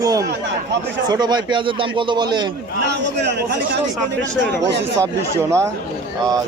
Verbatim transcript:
ছোট ভাই পেঁয়াজের দাম কত বলে? পঁচিশ ছাব্বিশশো না?